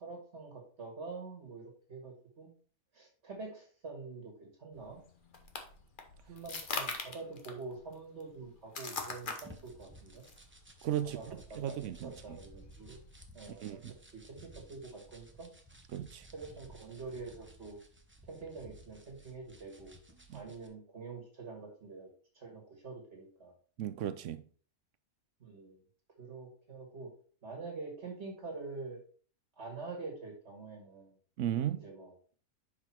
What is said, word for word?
설악산 갔다가 뭐 이렇게 해가지고 태백산도 괜찮나? 한만산 바다도 보고 섬도 좀 가고 그러면 딱 좋을 것 같은데. 그렇지. 태백도 괜찮지. 네, 캠핑카 끌고 갈 거니까. 그렇지. 태백산 그 언저리에서 또 캠핑장 있으면 캠핑해도 되고 아니면 공영 주차장 같은 데다 주차해놓고 쉬어도 되니까. 음, 그렇지. 음, 그렇게 하고 만약에 캠핑카를 안 하게 될 경우에는 음. 이제 뭐